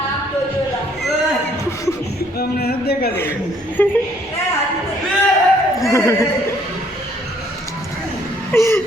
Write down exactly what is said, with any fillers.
તમને નથી દેખાતું.